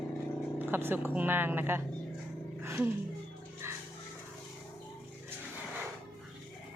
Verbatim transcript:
ความสุขของนางนะคะ